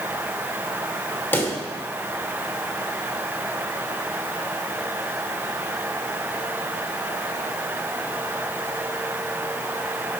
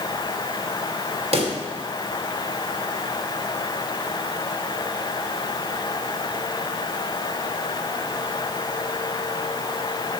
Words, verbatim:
(no speech)